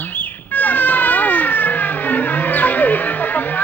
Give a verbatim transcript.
Ay,